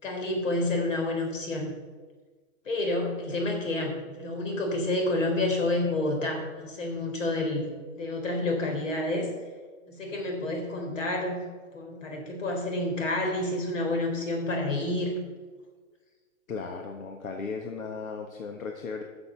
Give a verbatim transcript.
Cali puede ser una buena opción. Pero el tema es que lo único que sé de Colombia yo es Bogotá, no sé mucho del, de otras localidades. No sé qué me podés contar, por- para qué puedo hacer en Cali, si es una buena opción para ir. Claro, no, Cali es una opción re chévere